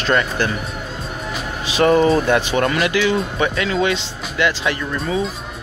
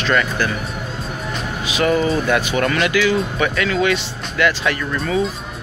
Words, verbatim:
distract them. So that's what I'm gonna do. But anyways, that's how you remove